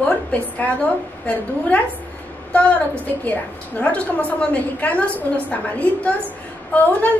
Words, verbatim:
por pescado, verduras, todo lo que usted quiera. Nosotros, como somos mexicanos, unos tamalitos o unos